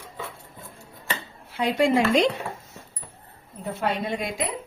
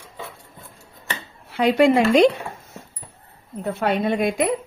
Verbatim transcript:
అయిపోయిందండి. ఇంకా ఫైనల్గా అయితే